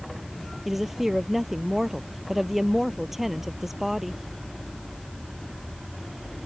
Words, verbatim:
It is a fear of nothing mortal, but of the immortal tenant of this body.